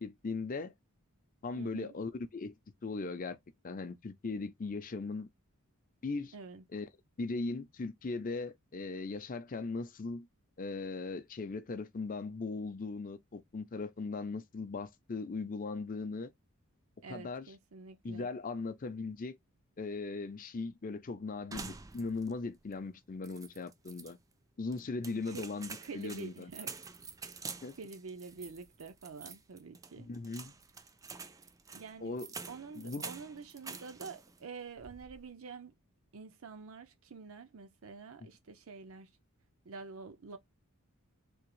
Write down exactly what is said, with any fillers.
gittiğinde tam Hı böyle hı. ağır bir etkisi oluyor gerçekten. Hani Türkiye'deki yaşamın bir Evet. e, bireyin Türkiye'de e, yaşarken nasıl e, çevre tarafından boğulduğunu, toplum tarafından nasıl baskı uygulandığını o Evet, kadar kesinlikle. güzel anlatabilecek e, bir şey böyle çok nadirdir. İnanılmaz etkilenmiştim ben onu şey yaptığımda. Uzun süre dilime dolandı söylüyordum Klibiyle, zaten. evet. Klibiyle birlikte falan tabii ki. Hı hı. Yani O onun bu onun dışında da e, önerebileceğim insanlar kimler mesela işte şeyler La La La